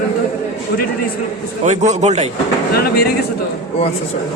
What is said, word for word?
ওটা ওটা স্কুল ওই গোলটাই না না বেরিয়ে গেছে তো ও আচ্ছা সরি